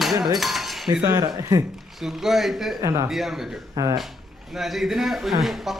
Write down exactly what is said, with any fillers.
ഇതുണ്ട് നിസ്സാര സുഖമായിട്ട് അതെ ഇതിന് ഒരു